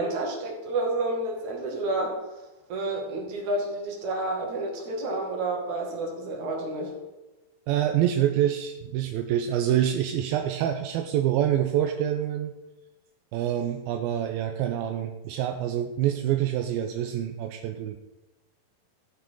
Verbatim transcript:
dahinter steckt oder so letztendlich? Oder äh, die Leute, die dich da penetriert haben, oder weißt du das bis heute nicht? Äh, nicht wirklich, nicht wirklich. Also ich, ich, ich habe ich hab, ich hab so geräumige Vorstellungen, ähm, aber ja, keine Ahnung. Ich habe also nichts wirklich, was ich als Wissen abstempel.